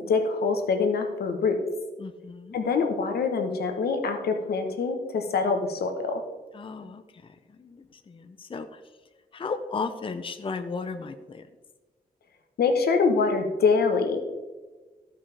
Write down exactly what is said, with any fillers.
Dig holes big enough for roots, Hmm. and then water them gently after planting to settle the soil. Oh, okay. I understand. So, how often should I water my plants? Make sure to water daily